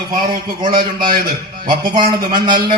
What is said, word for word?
Farooq college ഉണ്ടായത്. വഖഫാണത്. മൻ